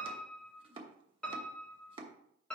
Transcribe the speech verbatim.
(no speech)